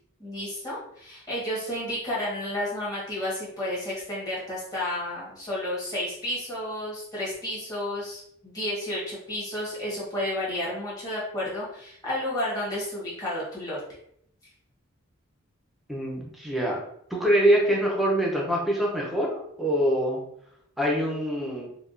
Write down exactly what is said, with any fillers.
¿Listo? Ellos te indicarán en las normativas si puedes extenderte hasta solo seis pisos, tres pisos, dieciocho pisos. Eso puede variar mucho de acuerdo al lugar donde esté ubicado tu lote. Mm, ya. ¿Tú creerías que es mejor mientras más pisos mejor? ¿O hay un